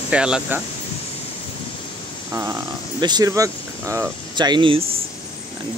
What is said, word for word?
একটা এলাকা, বেশিরভাগ চাইনিজ